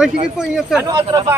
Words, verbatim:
Sige po, ingat sir. Ano ang trabaho?